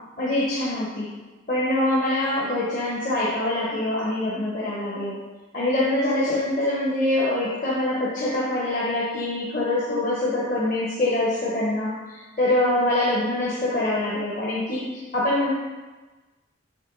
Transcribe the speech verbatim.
माझी इच्छा नव्हती. पण अ, मला घरच्यांचं ऐकावं लागलं आणि लग्न करावं लागलं. आणि लग्न झाल्याच्यानंतर म्हणजे अ, इतका मला पश्चाताप व्हायला लागला, की खरंच थोडंसं जर कन्व्हिन्स केलं असतं त्यांना, तर अ, मला लग्न नसतं करावं लागलं. कारण की आपण म्हण